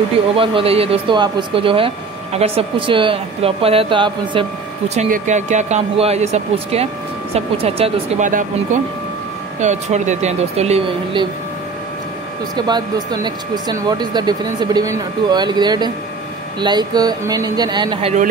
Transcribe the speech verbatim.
duty over हो रही है दोस्तों, आप उसको जो है अगर सब कुछ प्रॉपर है तो आप उनसे पूछेंगे क्या क्या काम हुआ, ये सब पूछ के सब कुछ अच्छा है तो उसके बाद आप उनको छोड़ देते हैं दोस्तों, लीव लीव उसके बाद दोस्तों next question, what is the difference between two oil grade like main engine and hydraulic